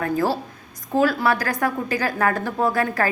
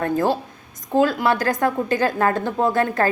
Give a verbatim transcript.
പറഞ്ഞു. സ്കൂൾ മദ്രസ കുട്ടികൾ നടന്നു പോകാൻ കഴിയും